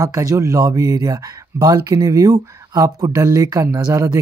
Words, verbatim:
का जो lobby area balcony view आपको डल लेक का नज़ारा